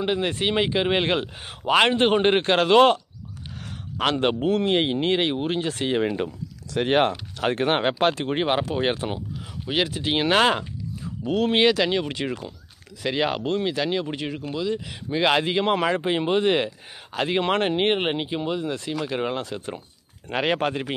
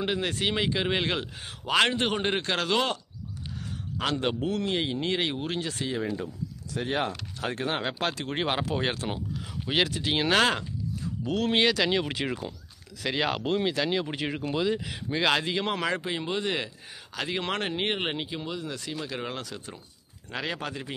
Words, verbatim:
இந்த சீமை கருவேல்கள் வாழ்ந்து கொண்டிருக்கிறதோ அந்த பூமியை நீரை உறிஞ்ச செய்ய வேண்டும். சரியா? அதுக்கு தான் வெப்பாத்தி குழி வரப்போ உயர்த்தணும். உயர்த்திட்டிங்கன்னா பூமியே தண்ணியை பிடிச்சி இழுக்கும். சரியா? பூமி தண்ணியை பிடிச்சி இழுக்கும்போது மிக அதிகமாக மழை பெய்யும்போது அதிகமான நீரில் நிற்கும்போது இந்த சீமை கருவேலாம் செத்துரும். நிறைய பார்த்துருப்பீங்க.